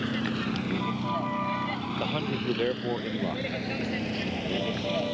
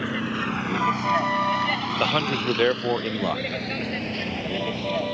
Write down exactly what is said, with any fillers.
The hunters were therefore in luck.